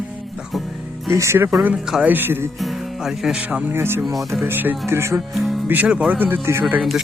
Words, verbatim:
দেখো এই সিঁড়িটা পড়বে কিন্তু খাড়াই সিঁড়ি, আর এখানে সামনে আছে মহাদেবের সেই ত্রিশূল, বিশাল বড় কিন্তু ত্রিশূলটা কিন্তু